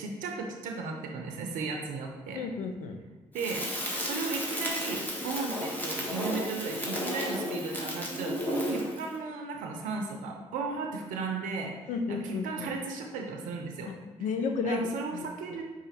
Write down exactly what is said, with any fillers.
ちっちゃくちっちゃくなってるんですね、水圧によって、うんうんうん、でそれをいきなりボーンって丸めちゃったりいきなりのスピードで流しちゃうと血管の中の酸素がボーンって膨らんで、うんうん、血管破裂しちゃったりとかするんですよ、ね、よくないそれを避ける